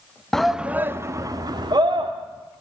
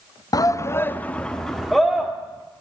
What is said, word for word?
(no speech)